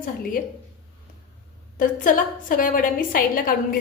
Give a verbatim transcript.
झाली आहे. तर चला सगळ्या वड्या मी साईडला काढून घेते.